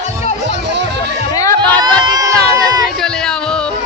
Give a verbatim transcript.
হ্যাঁ বাদ বাকিগুলো আমরা চলে যাবো।